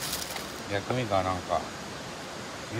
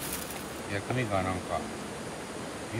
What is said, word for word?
薬味がなんか